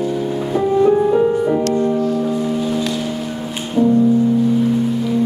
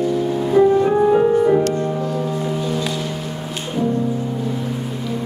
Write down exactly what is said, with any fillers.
(no speech)